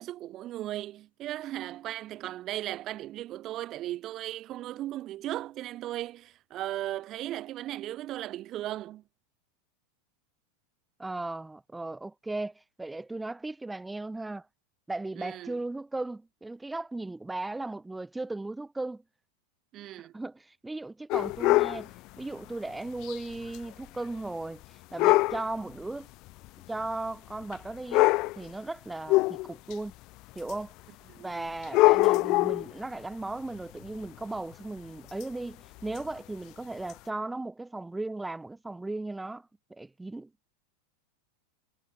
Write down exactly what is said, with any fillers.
xúc của mỗi người. Cái đó là quan thì còn đây là quan điểm riêng của tôi, tại vì tôi không nuôi thú cưng từ trước cho nên tôi ờ, thấy là cái vấn đề này đối với tôi là bình thường. Ờ, rồi ok. Vậy để tôi nói tiếp cho bà nghe luôn ha. Tại vì bà chưa Ừ. nuôi thú cưng, nên cái góc nhìn của bà là một người chưa từng nuôi thú cưng. Ừ. Ví dụ chứ còn tôi nha, ví dụ tôi đã nuôi thú cưng rồi, và việc cho một đứa cho con vật đó đi á, thì nó rất là kỳ cục luôn, hiểu không? Và tại vì mình nó đã gắn bó với mình rồi, tự nhiên mình có bầu xong mình ấy nó đi, nếu vậy thì mình có thể là cho nó một cái phòng riêng, làm một cái phòng riêng cho nó để kín.